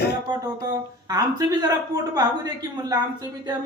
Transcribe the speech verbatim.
पट होतं. आमचं बी जरा पोट भागू दे की म्हणलं, आमचं बी त्या